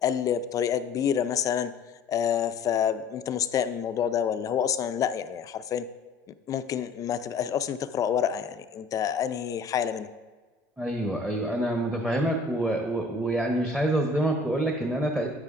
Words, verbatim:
قَل بطريقة كبيرة مثلًا آآ، فأنت مستاء من الموضوع ده والّا هو أصلًا لأ، يعني حرفيًا ممكن ما تبقاش أصلًا تقرأ ورقة يعني، أنت أنهي حالة منهم؟ أيوه، أيوه، أنا متفهّمك و و ويعني مش عايز أصدمك وأقول لك إن أنا تق